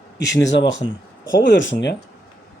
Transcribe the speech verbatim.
İşinize bakın. Kovuyorsun ya.